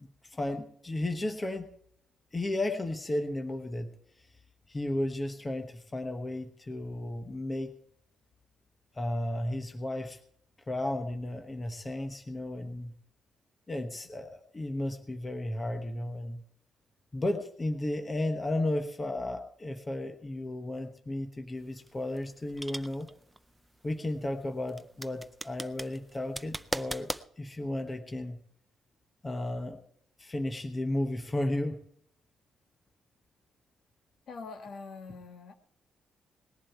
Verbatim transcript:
find. He's just trying. He actually said in the movie that he was just trying to find a way to make uh, his wife proud in a in a sense, you know, and yeah, it's uh, it must be very hard, you know, and but in the end, I don't know if uh, if uh, you want me to give spoilers to you or no. We can talk about what I already talked, or if you want, I can uh, finish the movie for you. No, uh,